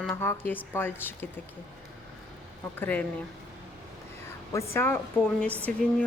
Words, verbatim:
На ногах є пальчики такі окремі. Оця повністю вінілова.